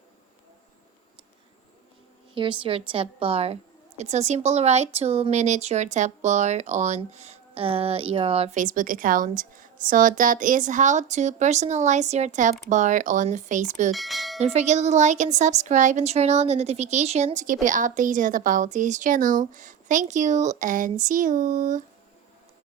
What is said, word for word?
Here's your tap bar. It's so simple, right, to manage your tap bar on uh, your Facebook account. So that is how to personalize your tap bar on Facebook. Don't forget to like and subscribe and turn on the notification to keep you updated about this channel. Thank you and see you.